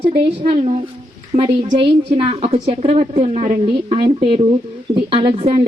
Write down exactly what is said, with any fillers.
దేశాలను మరి జయించిన ఒక చక్రవర్తి ఉన్నారండి. ఆయన పేరు ది అలెగ్జాండర్